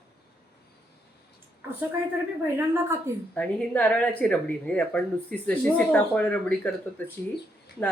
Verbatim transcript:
असं काहीतरी मी पहिल्यांदा खाते. आणि ही नारळाची रबडी, म्हणजे आपण नुसतीच जशी सीताफळ रबडी करतो तशी